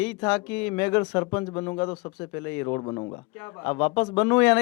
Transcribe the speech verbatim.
यही था कि मैं अगर सरपंच बनूंगा तो सबसे पहले ये रोड बनूंगा। अब वापस बनूं या नहीं